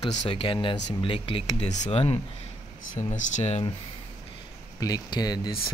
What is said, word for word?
So you can uh, simply click this one. So must um, click uh, this